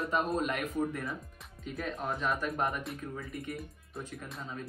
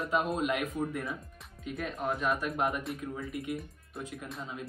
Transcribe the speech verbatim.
करता हो live food देना, ठीक है। और जहाँ तक बात आती है क्रूएल्टी की, तो चिकन खाना भी